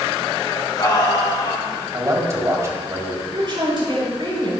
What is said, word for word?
I like to watch it regularly. You're trying to get a preview.